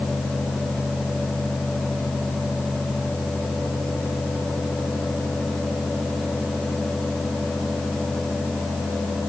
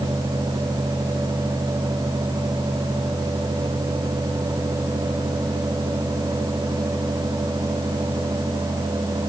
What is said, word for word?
(no speech)